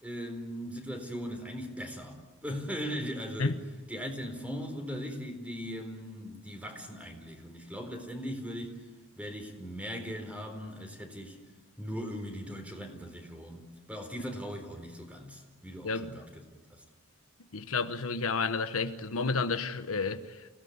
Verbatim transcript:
ähm, Situation ist eigentlich besser. Also Hm? die einzelnen Fonds unter sich, die, die, ähm, die wachsen eigentlich. Und ich glaube, letztendlich würde ich, werde ich mehr Geld haben, als hätte ich nur irgendwie die deutsche Rentenversicherung. Weil auf die vertraue ich auch nicht so ganz, wie du auch Ja, schon gerade gesagt hast. ich glaube, das ist wirklich auch einer der schlechtesten. Momentan der, Sch- äh,